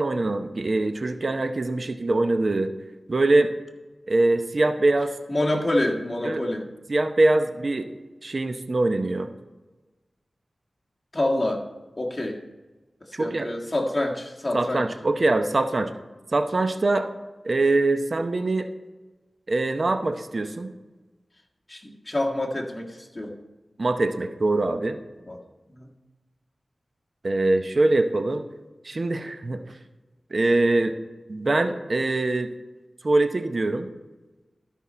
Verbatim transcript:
oynanan, e, çocukken herkesin bir şekilde oynadığı, böyle e, siyah beyaz Monopoly, Monopoly. evet, siyah beyaz bir şeyin üstünde oynanıyor. Tavla, okey. Çok ya. Satranç, satranç. Satranç. Okey abi, satranç. Satrançta e, sen beni e, ne yapmak istiyorsun? Şahmat etmek istiyorum. Mat etmek, doğru abi. E, şöyle yapalım. Şimdi e, ben e, tuvalete gidiyorum.